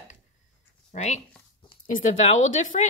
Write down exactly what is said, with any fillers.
right? Is the vowel different?